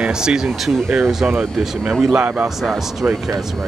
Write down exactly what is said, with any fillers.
And season two Arizona edition, man. We live outside Stray Cats right